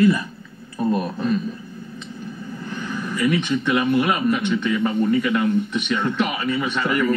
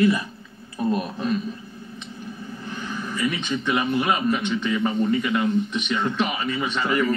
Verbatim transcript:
Inilah. Allah. Hmm. Ini cerita lama lah, bukan hmm. cerita yang baru ni, kadang tersiar tak ni masalah.